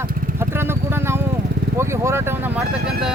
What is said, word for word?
ಹತ್ರನೂ ಕೂಡ ನಾವು ಹೋಗಿ ಹೋರಾಟವನ್ನು ಮಾಡ್ತಕ್ಕಂಥ